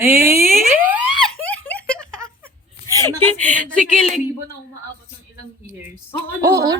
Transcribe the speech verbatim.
Eh! Si Kilig. Na umaabot ng ilang years. Oo, oo.